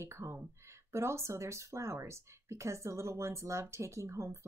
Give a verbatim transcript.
take home. But also there's flowers, because the little ones love taking home flowers.